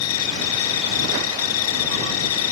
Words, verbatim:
(no speech)